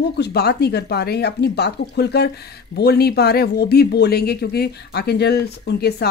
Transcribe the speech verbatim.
वो कुछ बात नहीं कर पा रहे हैं, अपनी बात को खुलकर बोल नहीं पा रहे हैं, वो भी बोलेंगे क्योंकि आर्कएंजल उनके साथ